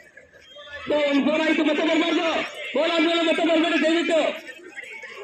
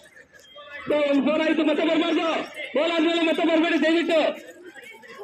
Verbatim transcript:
ಗೋಲ್ ಆಯ್ತು, ಮತ್ತೆ ಬರ್ಬಾರ್ದು. ಗೋಲ್ ಆದ್ಮೇಲೆ ಮತ್ತೆ ಬರ್ಬೇಡಿ ದಯವಿಟ್ಟು.